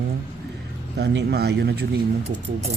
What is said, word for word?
Tani maayo na dyan imong kuko.